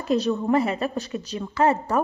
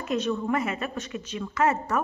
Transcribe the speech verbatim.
كيجيو هما هذاك باش كتجي مقاده